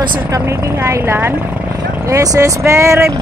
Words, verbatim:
Sa Camiguin Island. This is very